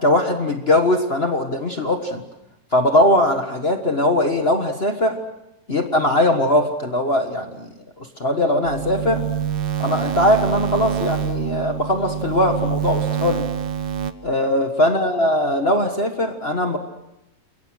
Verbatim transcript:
كواحد متجوز فانا ما قداميش الاوبشن، فبدور على حاجات اللي هو ايه لو هسافر يبقى معايا مرافق، اللي هو يعني استراليا لو انا هسافر انا انت عارف ان انا خلاص يعني آه، بخلص في الورق في موضوع استراليا. آه، فانا لو هسافر انا م-